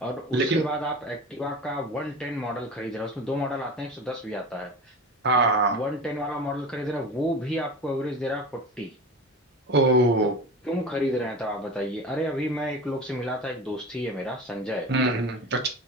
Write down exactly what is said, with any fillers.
और उसके लेकिन बाद आप एक्टिवा का वन टेन मॉडल खरीद रहे हो, उसमें दो मॉडल आते हैं, एक सौ दस भी आता है। हाँ आप हाँ। वन टेन वाला मॉडल खरीद रहे हो, वो भी आपको एवरेज दे रहा है फोर्टी। ओ। तो क्यों खरीद रहे हैं, तो आप बताइए। अरे अभी मैं एक लोग से मिला था, एक दोस्त ही है मेरा, संजय। हम्म हम्म, अच्छा।